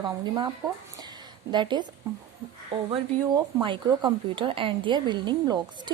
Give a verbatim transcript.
बताऊंगी मैं आपको, that is overview of micro computer and there building blocks.